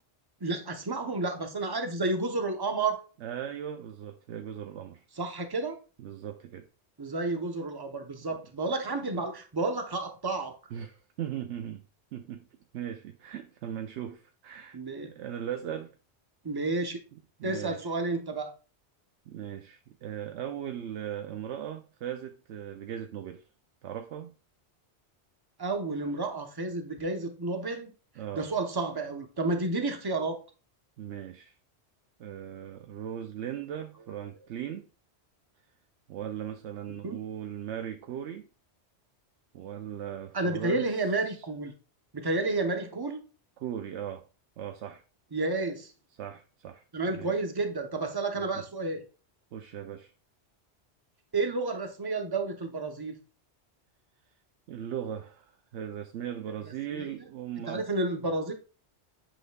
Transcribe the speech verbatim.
لا اسمائهم لا، بس انا عارف زي جزر القمر. ايوه بالظبط، هي جزر القمر. صح كده؟ بالظبط كده، زي جزر القمر بالظبط. بقول لك عندي المعلومه، بقول لك هقطعك. ماشي لما نشوف. م... انا اللي اسال. ماشي اسال سؤال انت بقى. ماشي. اول امراه فازت بجائزه نوبل، تعرفها؟ اول امراه فازت بجائزه نوبل؟ أوه. ده سؤال صعب قوي، طب ما تديني اختيارات. ماشي. آه روزليندا فرانكلين، ولا مثلا نقول ماري كوري، ولا انا بتهيألي هي ماري كول. بتهيألي هي ماري كول كوري. اه اه صح. ياس صح صح تمام. كويس جدا. طب اسالك انا بقى سؤال. خش يا باشا. ايه اللغه الرسميه لدوله البرازيل؟ اللغه الرسميه للبرازيل، انت عارف ان البرازيل